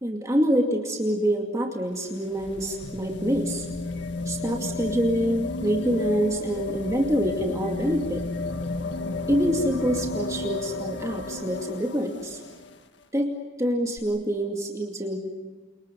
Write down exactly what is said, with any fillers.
And analytics reveal patterns humans might miss. Staff scheduling, maintenance, and inventory can all benefit. Even simple spreadsheets or apps makes a difference. Tech turns routines into